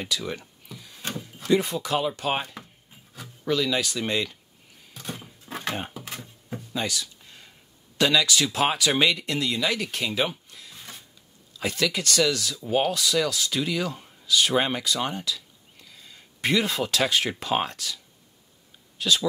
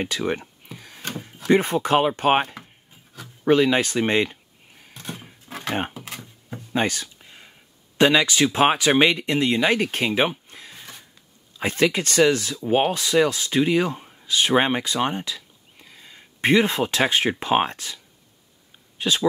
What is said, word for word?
to it. Beautiful color pot, really nicely made. Yeah, nice. The next two pots are made in the United Kingdom. I think it says Walsall Studio Ceramics on it. Beautiful textured pots. Just